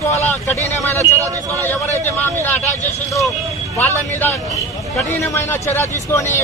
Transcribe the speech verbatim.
కఠినమైన చర్య తీసుకోవాలి. ఎవరైతే మా మీద అటాక్ చేసిండ్రో వాళ్ళ మీద కఠినమైన చర్య తీసుకొని